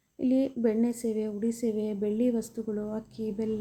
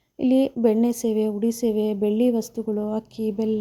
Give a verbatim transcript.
ಇಲ್ಲಿ ಬೆಣ್ಣೆ ಸೇವೆ, ಉಡಿ ಸೇವೆ, ಬೆಳ್ಳಿ ವಸ್ತುಗಳು, ಅಕ್ಕಿ, ಬೆಲ್ಲ